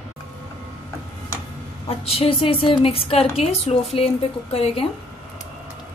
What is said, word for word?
अच्छे से इसे मिक्स करके स्लो फ्लेम पे कुक करेंगे।